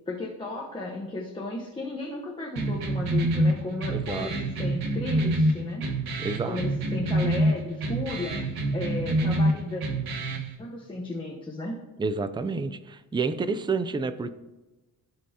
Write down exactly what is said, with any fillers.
Porque toca em questões que ninguém nunca perguntou para um adulto, né? Como, como ele se sente triste, né? Exato. Como ele se sente alegre, fúria, é, tá validando os sentimentos, né? Exatamente. E é interessante, né? Porque